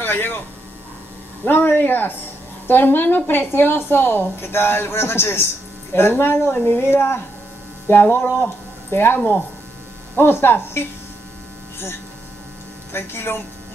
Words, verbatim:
Gallego. No me digas. Tu hermano precioso. ¿Qué tal? Buenas noches. Hermano de mi vida, te adoro, te amo. ¿Cómo estás? Tranquilo.